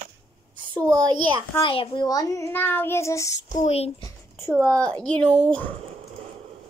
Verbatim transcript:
So uh, yeah, hi everyone. Now you're just going to uh, you know